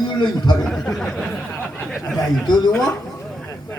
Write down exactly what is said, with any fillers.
લઈને ફરે. તો જુઓ